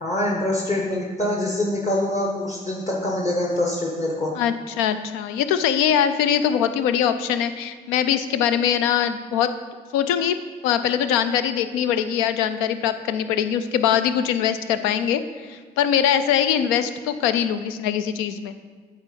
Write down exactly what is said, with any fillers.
हाँ interest rate मिलता है, जिस दिन निकालूंगा उस दिन तक का मिलेगा इंटरेस्ट रेट मेरे को। अच्छा अच्छा, ये तो सही है यार, फिर ये तो बहुत ही बढ़िया ऑप्शन है। मैं भी इसके बारे में ना बहुत सोचूंगी। पहले तो जानकारी देखनी पड़ेगी यार, जानकारी प्राप्त करनी पड़ेगी, उसके बाद ही कुछ इन्वेस्ट कर पाएंगे। पर मेरा ऐसा है कि इन्वेस्ट तो कर ही लूँ किसी ना किसी चीज़ में।